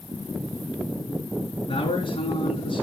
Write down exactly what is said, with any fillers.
Bowers hung on to the